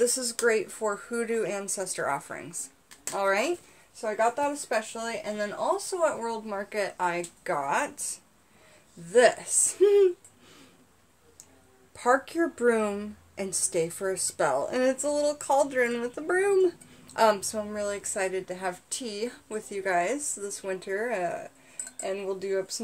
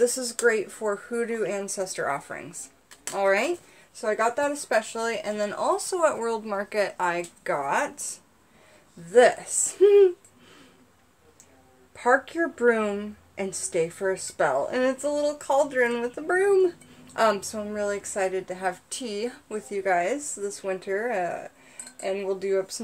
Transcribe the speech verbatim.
this is great for hoodoo ancestor offerings. Alright, so I got that especially, and then also at World Market I got this. Park your broom and stay for a spell. And it's a little cauldron with a broom. Um, so I'm really excited to have tea with you guys this winter, uh, and we'll do up some